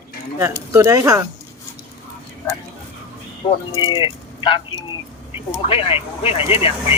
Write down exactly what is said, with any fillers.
ตัวได้ค่ะบนนี้ตามจริงที่ผมเคยให้ผมเคยให้เยอะเนี่ย